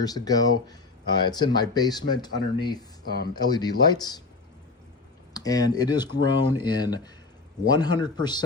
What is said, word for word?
years ago. Uh, it's in my basement underneath um, L E D lights, and it is grown in one hundred percent